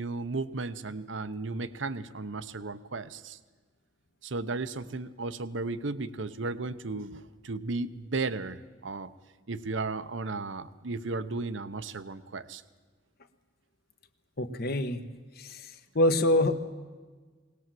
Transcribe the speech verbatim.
new movements and, and new mechanics on Master Run quests. So that is something also very good because you are going to to be better uh, if you are on a if you are doing a Master Run quest. Okay. Well, so